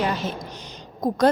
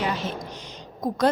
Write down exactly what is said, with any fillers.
आहे. कुकर